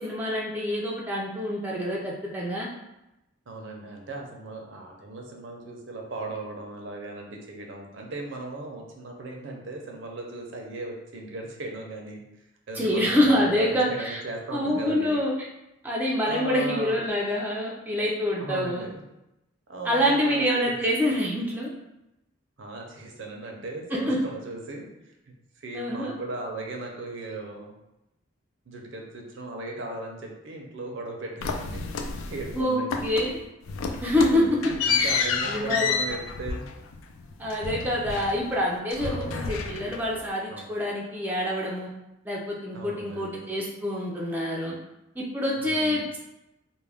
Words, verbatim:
సినిమాలంటే ఏదో ఒకటి అంటూ ఉంటారు గదా! ఖచ్చితంగా. అవునండి. అంటే ఆ సినిమా ఆ టైంలో సినిమాని చూసి ఇలా పాడవడం అలాగా అలాంటివి చేయడం. అంటే మనము చిన్నప్పుడేంటంటే సినిమాల్లో చూసి అయ్యే వచ్చి ఇంటికాడ చేయడం గాని, లేదంటే మన చేయడం ఫ్రెండ్స్‌తో అదే కలిసి క చేయడం గాని చేస్తా ఉంటాం అవును. కదండీ! అది మనం గూడా ఆ! హీరో‌లాగా ఫీల్ అయితూ ఉంటాము. అవునండి. అవును. అలాంటివి మీరేమైనా అలాంటివి చేసారా ఇంట్లో? ఆ! చేశానండి. అంటే సేమ్ సినిమా చూసి సేమ్ ఆహా! నాకు కూడా అలాగే నాకు ఈ జుట్టు కత్తిరించడం అలాగే కావాలని చెప్పి ఇంట్లో గొడవ పెట్టానండి. ఏడుపొందండి. ఓకే. ఇంకా ఆ టైంలో చూడండి వాళ్ళు మనం ఏడిస్తే అదే కదా! ఇప్పుడు అంతే జరుగుతుంది. పిల్లలు వాళ్ళు అవును. సాధించుకోవడానికి ఏడవడము, లేకపోతే ఇంకోటి, ఇంకోటి అవునండి. చేస్తూ ఉంటున్నారు. ఇప్పుడొచ్చే హ్మ్.